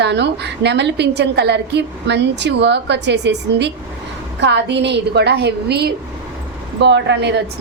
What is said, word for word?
నెమలి పింఛం కలర్కి మంచి వర్క్ వచ్చేసేసింది. ఖాదీనే ఇది కూడా హెవీ బార్డర్ అనేది వచ్చింది.